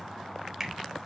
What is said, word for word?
(no speech)